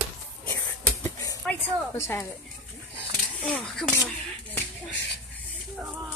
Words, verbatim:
Lights up. Let's have it. Oh, come on. Oh.